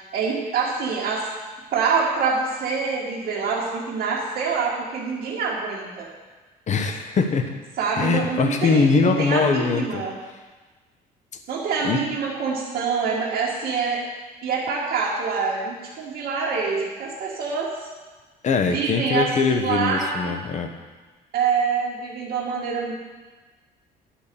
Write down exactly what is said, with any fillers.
É assim, para para você viver lá, você tem que nascer lá, porque ninguém aguenta, sabe? Não, Eu não acho que ninguém tem, não tem não a aguenta. mínima, não tem a E- mínima condição, é, é assim, é, e é pacato lá, é tipo um vilarejo, porque as pessoas É, quem é que vivem vai querer assim viver nisso, né? lá, É. é, vivem de uma maneira